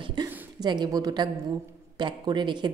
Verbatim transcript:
জাগে বোতলটা প্যাক করে রেখে